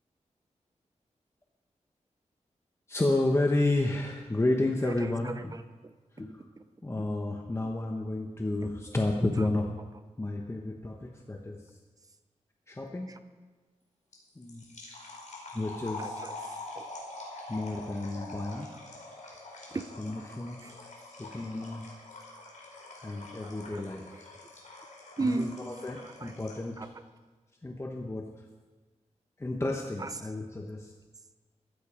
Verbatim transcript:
So, very greetings, everyone. Uh, now I'm going to start with one of my favorite topics, that is shopping, which is more than buying, emotions, economy, and everyday life. And this is one of the important, important word, interesting, I would suggest.